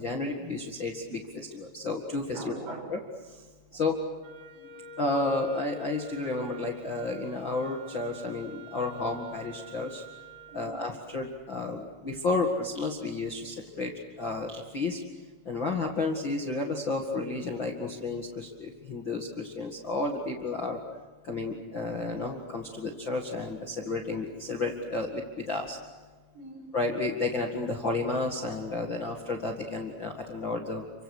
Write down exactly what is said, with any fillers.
January we used to say it's big festival. So two festivals are there. So uh, I, I still remember like uh, in our church, I mean our home parish church, uh, after uh, before Christmas we used to celebrate uh, a feast. And what happens is, regardless of religion, like Muslims, Christ- Hindus, Christians, all the people are coming, uh, no, comes to the church and celebrating celebrate uh, with with us, right? We, they can attend the holy mass, and uh, then after that they can uh, attend all the